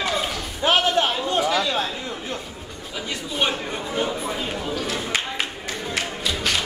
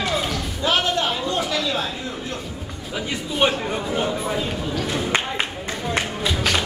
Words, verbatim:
Да-да-да, и ножка левая. Да не стойте.